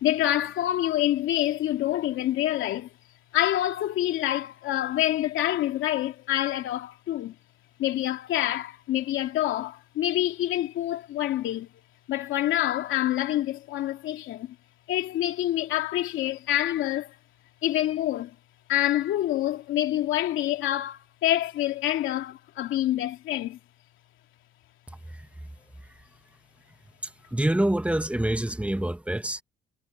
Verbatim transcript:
They transform you in ways you don't even realize. I also feel like uh, when the time is right, I'll adopt too. Maybe a cat, maybe a dog, maybe even both one day. But for now, I'm loving this conversation. It's making me appreciate animals even more. And who knows, maybe one day our pets will end up uh, being best friends. Do you know what else amazes me about pets?